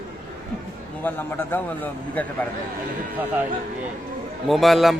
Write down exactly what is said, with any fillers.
Mobile নাম্বারটা দাও, বিকাশে পাঠাবে। Mobile number